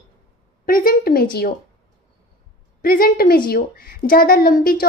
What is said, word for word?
Present में जियो, present में जियो। ज़्यादा लंबी